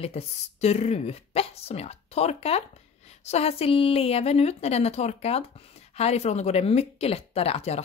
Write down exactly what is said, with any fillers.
lite strupe som jag torkar. Så här ser levern ut när den är torkad. Härifrån går det mycket lättare att göra